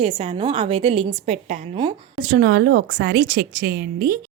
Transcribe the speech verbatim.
చేశాను, అవైతే లింక్స్ పెట్టాను. ఇంట్రెస్ట్ ఉన్న వాళ్ళు ఒకసారి చెక్ చేయండి.